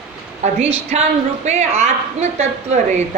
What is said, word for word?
અધિષ્ઠાન રૂપે આત્મતત્વ રહેતા